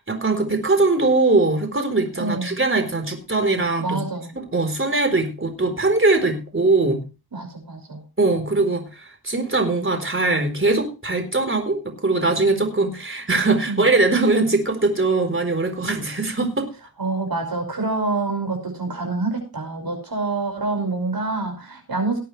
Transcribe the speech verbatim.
약간 그 백화점도, 백화점도 있잖아. 두 어, 개나 있잖아. 죽전이랑 또, 맞아. 수- 어, 순회도 있고, 또 판교에도 있고, 맞아, 맞아. 어, 그리고 진짜 뭔가 잘 계속 발전하고, 그리고 나중에 조금 음. 머리 내다 보면 집값도 좀 많이 오를 것 같아서. 어, 맞아. 그런 것도 좀 가능하겠다. 너처럼 뭔가 야무